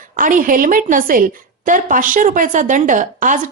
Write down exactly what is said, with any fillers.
आणि हेल्मेट नसेल तर पाचशे रुपयाचा दंड आज